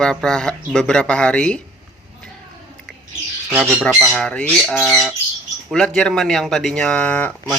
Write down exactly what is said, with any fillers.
beberapa beberapa hari. Setelah beberapa hari, uh, ulat Jerman yang tadinya